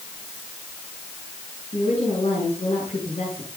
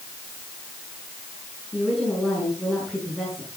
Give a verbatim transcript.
The original lines were not prepossessing.